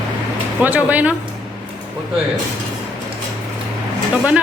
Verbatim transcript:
પહોંચો ભાઈ નો તો બનાવ